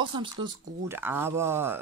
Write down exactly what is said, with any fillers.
Ausnahmslos gut, aber